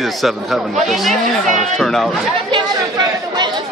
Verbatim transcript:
The seventh heaven with this, how this turned out.